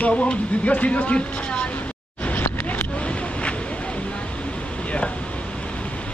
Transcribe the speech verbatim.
Tamam, dikkat et, dikkat et.